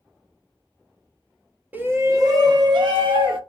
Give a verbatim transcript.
(no speech)